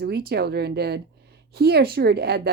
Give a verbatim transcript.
we children did, he assured Ed that